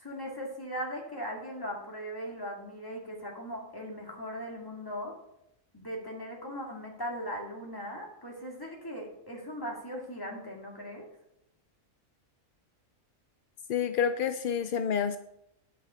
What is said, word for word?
su necesidad de que alguien lo apruebe y lo admire y que sea como el mejor del mundo, de tener como meta la luna, pues es de que es un vacío gigante, ¿no crees? Sí, creo que sí se me hace